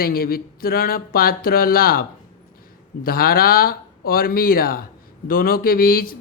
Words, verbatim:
देंगे वितरण पात्र लाभ। धारा और मीरा दोनों के बीच